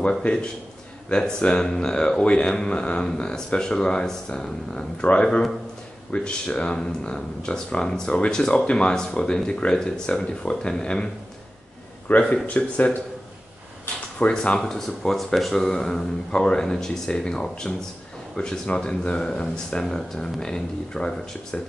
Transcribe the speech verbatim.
webpage. That's an uh, O E M um, specialized um, um, driver which um, um, just runs, or which is optimized for the integrated seventy-four ten M graphic chipset, for example to support special um, power energy saving options, which is not in the um, standard um, A M D driver chipset.